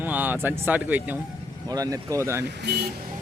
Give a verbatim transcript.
సంచి సాటుకు పెట్టినాము వాడు అన్ని ఎత్తుకోవద్దని